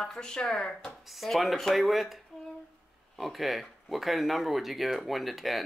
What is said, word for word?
For sure. It's fun to play with? Yeah. Okay. What kind of number would you give it, one to ten?